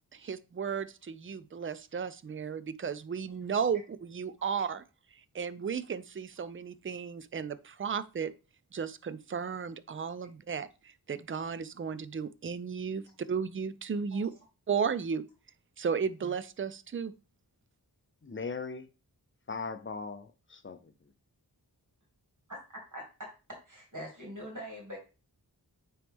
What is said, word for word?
his words to you blessed us, Mary, because we know who you are and we can see so many things. And the prophet just confirmed all of that, that God is going to do in you, through you, to you, for you. So it blessed us too. Mary Fireball Sullivan. That's your new name, baby.